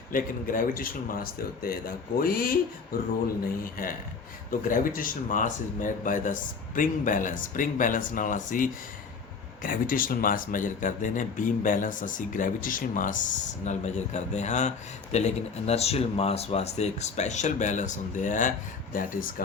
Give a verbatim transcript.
लेकिन ग्रेविटेशनल मास के उत्ते इहदा कोई रोल नहीं है। तो gravitational mass is made by the spring balance. Spring balance नाल असी ग्रेविटेशनल मास मैजर करते हैं, बीम बैलेंस असी ग्रेविटेशनल मास नाल मैजर करते हाँ, तो लेकिन इनर्शियल मास वास्ते एक स्पैशल बैलेंस होंगे है, दैट इज़